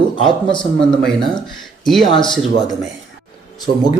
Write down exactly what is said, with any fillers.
ఆత్మ సంబంధమైన ఈ ఆశీర్వాదమే. సో ముగి